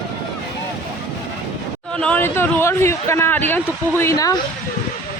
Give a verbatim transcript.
ᱱᱚᱜᱼᱚᱭ ᱱᱤᱛᱚᱜ ᱨᱩᱣᱟᱹᱲ ᱦᱩᱭᱩᱜ ᱠᱟᱱᱟ, ᱟᱹᱰᱤᱜᱟᱱ ᱛᱩᱯᱩ ᱦᱩᱭᱱᱟ᱾